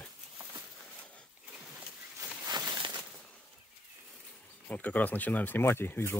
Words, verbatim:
Вот как раз начинаем снимать и вижу